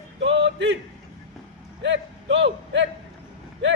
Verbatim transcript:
दो तीन, एक दो एक